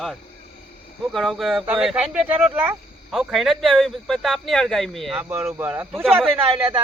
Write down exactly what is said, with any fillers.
હા શું કરો કે તમે ખાઈને બેઠા રોટલા? હું ખાઈને જ બે પછી તાપની હળગાઈ મે. હા બરોબર. તું શું થઈને આવેલા?